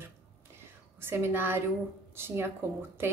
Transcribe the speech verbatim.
O seminário tinha como tema